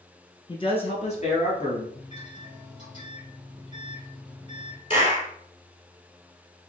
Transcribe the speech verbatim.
He does help us bear our burden.